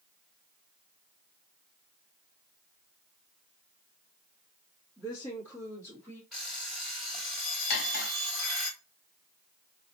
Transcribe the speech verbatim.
This includes weak